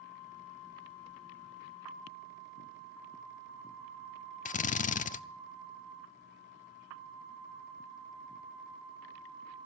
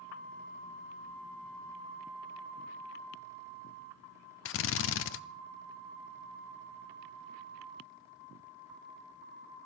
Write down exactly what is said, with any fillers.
(no speech)